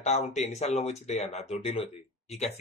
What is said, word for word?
ఉంటే ఎన్నిసార్లు నవ్వు వచ్చింటాయి అన్న దొడ్డిలోది ఇక